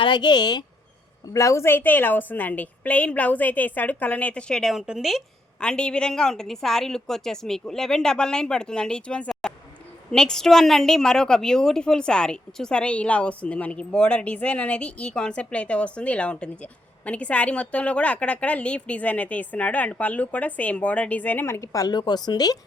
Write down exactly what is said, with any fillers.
అలాగే బ్లౌజ్ అయితే ఇలా వస్తుందండి, ప్లెయిన్ బ్లౌజ్ అయితే ఇస్తాడు, కలనేత షేడే ఉంటుంది అండ్ ఈ విధంగా ఉంటుంది శారీ లుక్ వచ్చేసి మీకు లెవెన్ డబల్ నైన్ పడుతుందండి ఈచ్ వన్. నెక్స్ట్ వన్ అండి మరొక బ్యూటిఫుల్ శారీ చూసారా, ఇలా వస్తుంది మనకి బోర్డర్ డిజైన్ అనేది ఈ కాన్సెప్ట్లో అయితే వస్తుంది, ఇలా ఉంటుంది మనకి శారీ మొత్తంలో కూడా అక్కడక్కడ లీఫ్ డిజైన్ అయితే ఇస్తున్నాడు అండ్ పళ్ళు కూడా సేమ్ బోర్డర్ డిజైనే మనకి పళ్ళుకి వస్తుంది.